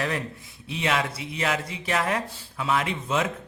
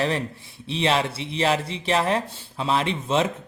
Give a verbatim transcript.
Seven E R G. E R G क्या है? हमारी वर्क